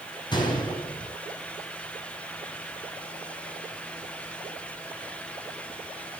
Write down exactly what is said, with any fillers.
(no speech)